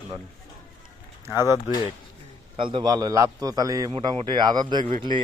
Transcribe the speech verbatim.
হাজার দুয়েক তাহলে তো ভালো লাভ তো, তাহলে মোটামুটি হাজার দুয়েক বিকলি